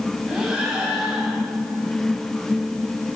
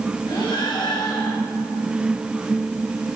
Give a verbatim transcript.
(no speech)